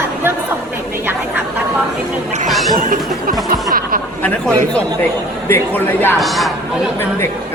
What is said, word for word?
เรื่องส่งเด็กเนี่ยอยากให้ถามตาป้อมนิดนึงนะคะอันนั้นคนละส่งเด็กเด็กคนละอย่างค่ะอันนี้เป็นเด็ก